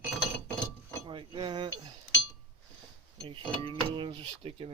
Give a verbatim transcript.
like that. Make sure your new ones are sticking